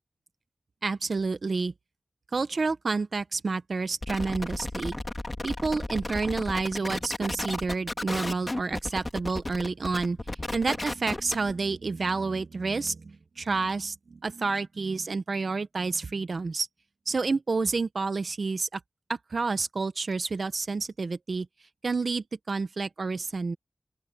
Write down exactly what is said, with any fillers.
Absolutely. Cultural context matters tremendously. People internalize what's considered normal or acceptable early on, and that affects how they evaluate risk, trust, authorities, and prioritize freedoms. So, imposing policies ac- across cultures without sensitivity can lead to conflict or resentment.